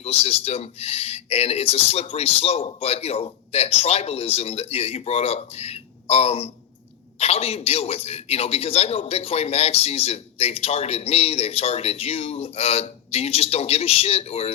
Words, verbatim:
ecosystem, and it's a slippery slope. But, you know, that tribalism that you brought up, um, how do you deal with it? You know, because I know Bitcoin maxis, they've targeted me, they've targeted you. Uh, do you just don't give a shit, or